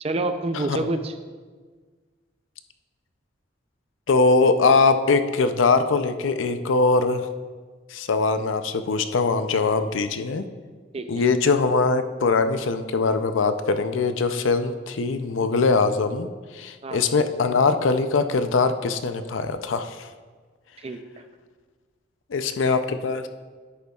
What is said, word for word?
चलो अब तुम पूछो कुछ। तो आप एक किरदार को लेके एक और सवाल मैं आपसे पूछता हूँ, आप जवाब दीजिए। ठीक है। ये जो हमारे पुरानी फिल्म के बारे में बात करेंगे, ये जो फिल्म थी मुगले आजम, हाँ। इसमें अनारकली का किरदार किसने निभाया था? ठीक है। इसमें आपके पास